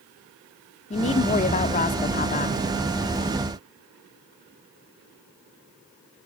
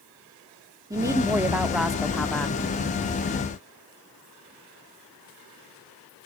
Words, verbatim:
You needn't worry about Roscoe, Papa.